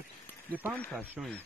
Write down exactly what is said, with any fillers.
The palms are showing.